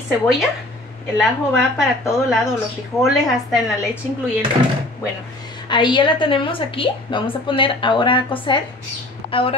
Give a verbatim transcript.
cebolla. El ajo va para todo lado, los frijoles, hasta en la leche incluyendo. Bueno, ahí ya la tenemos aquí. Vamos a poner ahora a cocer. Ahora